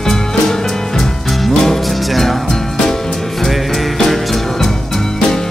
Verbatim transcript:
moved to town, her favorite tour.